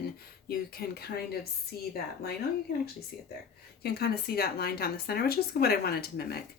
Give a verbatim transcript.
you can kind of see that line. Oh, you can actually see it there. You can kind of see that line down the center, which is what I wanted to mimic.